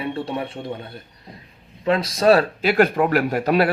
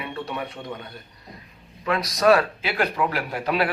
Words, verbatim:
તો તમારે શોધવાના છે. પણ સર એક જ પ્રોબ્લેમ થાય તમને